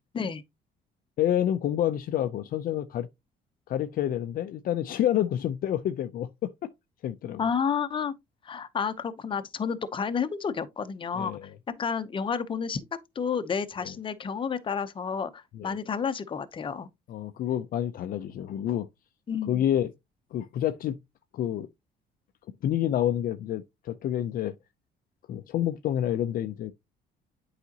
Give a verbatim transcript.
네. 애는 공부하기 싫어하고 선생을 가르, 가르쳐야 되는데 일단은 시간은 또 좀 때워야 되고 재밌더라고요. 아, 아, 그렇구나. 저는 또 과외는 해본 적이 없거든요. 네, 약간 영화를 보는 시각도 내 네, 자신의 경험에 따라서 네. 많이 달라질 것 같아요. 어, 그거 많이 달라지죠. 그리고 음, 거기에 그 부잣집 그, 그 분위기 나오는 게 이제 저쪽에 이제 그 성북동이나 이런 데 이제